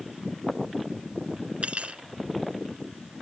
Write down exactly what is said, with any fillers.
(no speech)